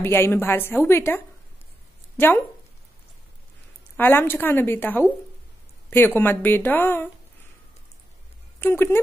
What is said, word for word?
अभी आई मैं बाहर से आऊ बेटा, जाऊं? आराम से खाना बेटा, हाउ फेंको मत बेटा, तुम कितने